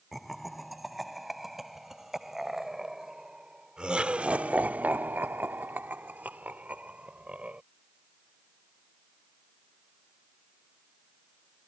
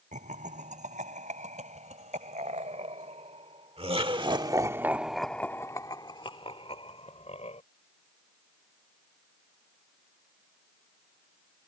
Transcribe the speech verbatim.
(no speech)